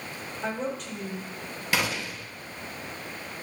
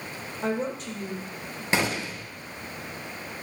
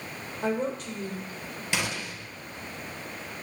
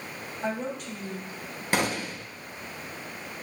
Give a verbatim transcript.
I wrote to you